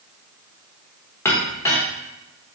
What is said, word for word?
(no speech)